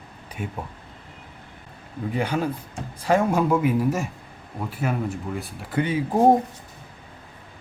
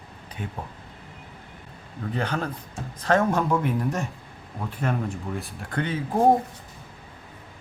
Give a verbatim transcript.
테이퍼. 여기 하는 사용 방법이 있는데 어떻게 하는 건지 모르겠습니다. 그리고